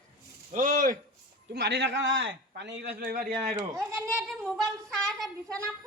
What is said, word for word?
ঐ তুমি মাতি থাকা নাই পানী এগিলাচ লৈ আহিবা দিয়া নাই তো